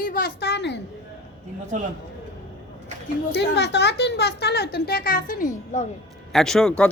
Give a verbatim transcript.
তিন বস্তা আনেন তিন বস্তা তিন বস্তা তিন বস্তা তিন বস্তা লইতেন টাকা আছে নি লগে একশো